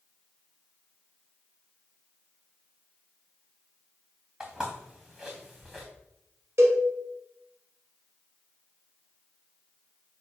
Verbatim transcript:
(no speech)